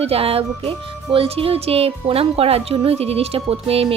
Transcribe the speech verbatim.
জামাইবাবুকে বলছিল যে প্রণাম করার জন্য যে জিনিসটা প্রথমে